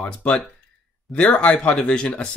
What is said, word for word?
But their iPod division